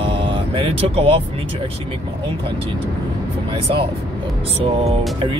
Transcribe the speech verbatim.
Um, and it took a while for me to actually make my own content for myself. So I really